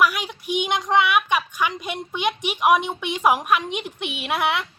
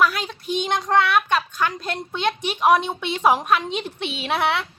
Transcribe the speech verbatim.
มาให้สักทีนะครับกับคันเพนเฟียสจิกออนิวปีสองพันยี่สิบสี่นะคะ